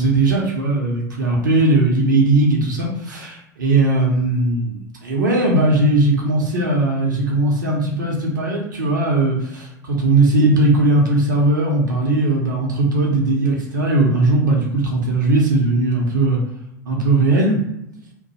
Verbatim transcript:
faisait déjà, tu vois, avec PolyRP, le- l'emailing et tout ça. Et, euh, et ouais, bah, j'ai j'ai commencé à, j'ai commencé un petit peu à cette période, tu vois, euh, quand on essayait de bricoler un peu le serveur, on parlait euh, bah, entre potes, des délires, et cetera. Et euh, un jour, bah, du coup, le trente et un juillet, c'est devenu un peu, euh, un peu réel.